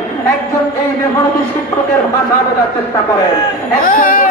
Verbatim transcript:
একজন এই মেধাবী শিক্ষকের ভাষা বোঝার চেষ্টা করেন।